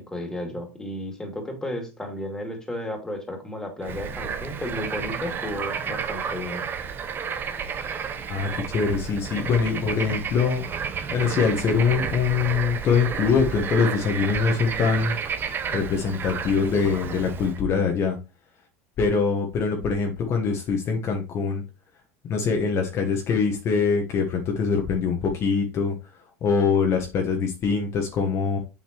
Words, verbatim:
diría yo. Y siento que pues también el hecho de aprovechar como la playa de Cancún, pues muy bonita, estuvo bastante bien. Ah, qué chévere, sí, sí. Bueno, y por ejemplo, bueno, si al ser un, un todo incluido, de pronto los desayunos no son tan representativos de, de la cultura de allá. Pero, pero no, por ejemplo, cuando estuviste en Cancún, no sé, en las calles que viste que de pronto te sorprendió un poquito, o las playas distintas, ¿cómo,